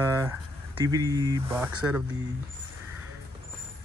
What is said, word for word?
Uh, D V D box set of the